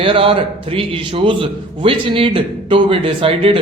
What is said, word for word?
There are three issues which need to be decided